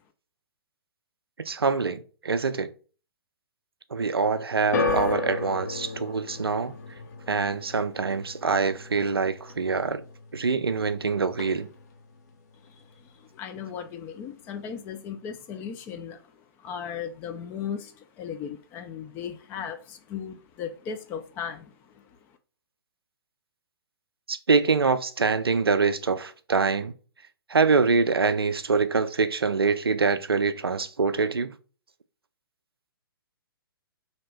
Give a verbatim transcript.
It's humbling, isn't it? We all have our advanced tools now, and sometimes I feel like we are reinventing the wheel. I know what you mean. Sometimes the simplest solution are the most elegant and they have stood the test of time. Speaking of standing the rest of time, have you read any historical fiction lately that really transported you?